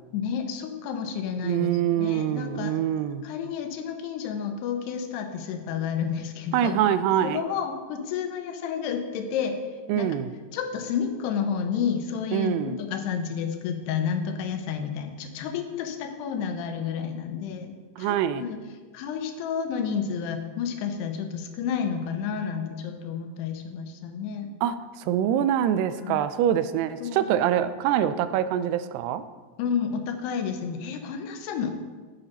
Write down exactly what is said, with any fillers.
ね、そうかもしれうーないですよね。なんか、ん、うん。仮にうちの近所の東慶スターってスーパーがあるんですけど、はいはいそこはい。も普通の野菜が売ってて、なんか、うん、ちょっと隅っこの方に、そうういうなんとん。か産地で作ったなんとか野菜みたいな、ちょ、ちょびっとしたコーナーがあるぐらいなんで、多はい。分、買う人の人数はもしかしたらちょっと少ないのかななんてちょっと思ったりしましたね。あ、そうなんですか。そうですね。ちょっとあれ、かなりお高い感じですか？うん、お高いですね。えーこんなすんの？